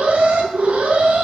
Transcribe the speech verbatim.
(no speech)